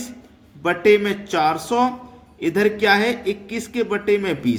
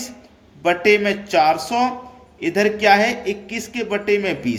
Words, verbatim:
बटे में चार सौ, इधर क्या है इक्कीस के बटे में बीस,